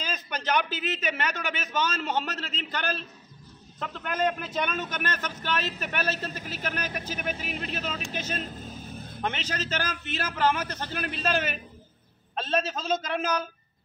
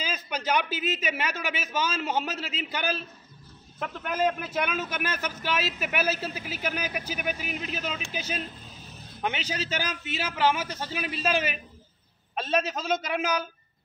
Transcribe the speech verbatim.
इस पंजाब टीवी ते मैं तुहाडा मेज़बान मुहम्मद नदीम खरल। सब तो पहले अपने चैनल को करना है सबसक्राइब ते बेल आइकन ते क्लिक करना है एक अच्छी ते बेहतरीन वीडियो दा नोटिफिकेशन हमेशा की तरह वीरां भरावां ते सज्जनां नूं मिलदा रहे। अल्लाह दे फजलो करम नाल